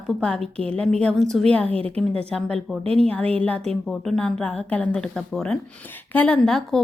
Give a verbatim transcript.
உப்பு பாவிக்கையில் மிகவும் சுவையாக இருக்கும் இந்த சம்பல் போட்டு. நீ அதை எல்லாத்தையும் போட்டு நன்றாக கலந்தெடுக்க போகிறேன். கலந்தால் கோ